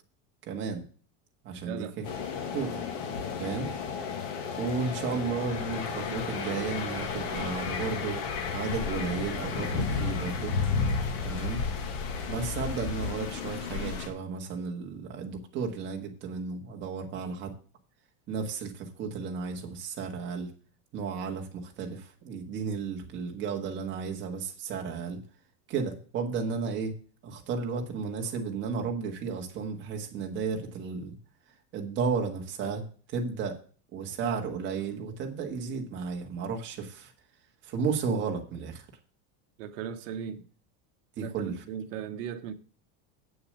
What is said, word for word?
كمان عشان دي جدع. كانت توتال، فاهم. وإن شاء الله الفترات الجاية هتبقى برضه عدد قليل أتدرب فيه برضه. تمام. بس هبدأ إن أغير شوية حاجات، شبه مثلا ال- الدكتور اللي أنا جبت منه، أدور بقى على حد نفس الكتكوت اللي أنا عايزه بس سعر أقل، نوع علف مختلف يديني ال- الجودة اللي أنا عايزها بس بسعر أقل كده. وأبدأ إن أنا إيه أختار الوقت المناسب إن أنا أربي فيه أصلا، بحيث إن دايرة ال- الدورة نفسها تبدأ وسعر قليل وتبدأ يزيد معايا، ما أروحش في في موسم غلط من الآخر. ده كلام سليم. دي ده كل كلام الفكرة. سليم فعلا ديت من